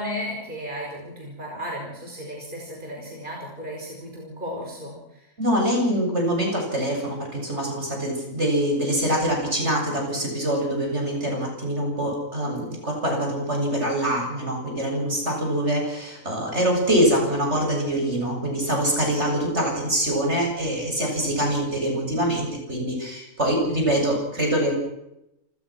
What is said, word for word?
che hai dovuto imparare, non so se lei stessa te l'ha insegnata oppure hai seguito un corso. No, lei in quel momento al telefono, perché insomma sono state z de delle serate ravvicinate da questo episodio dove ovviamente ero un attimino un po' uhm, il corpo era andato un po' in iperallarme, no, quindi ero in uno stato dove, uhm, ero tesa come una corda di violino, quindi stavo scaricando tutta la tensione, ehm, sia fisicamente che emotivamente, quindi poi ripeto, credo che